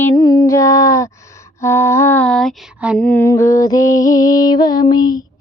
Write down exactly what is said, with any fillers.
என்றாய் அன்பு தெய்வமே